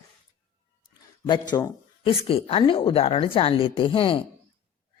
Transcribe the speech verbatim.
बच्चों, इसके अन्य उदाहरण जान लेते हैं।